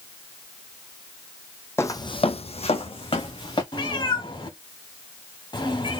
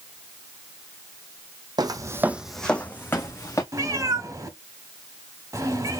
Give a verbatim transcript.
Meow.